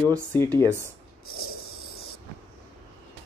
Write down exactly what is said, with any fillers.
your C T S.